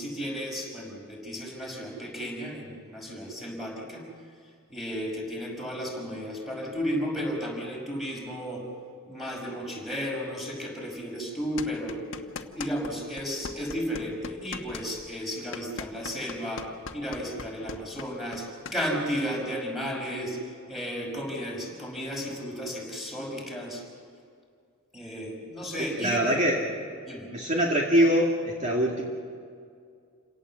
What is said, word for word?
Si tienes, bueno, Leticia es una ciudad pequeña, una ciudad selvática, eh, que tiene todas las comodidades para el turismo, pero también hay turismo más de mochilero, no sé qué prefieres tú, pero digamos, es, es diferente. Y pues es ir a visitar la selva, ir a visitar el Amazonas, cantidad de animales, eh, comidas, comidas y frutas exóticas, eh, no sé. La verdad que me suena atractivo esta última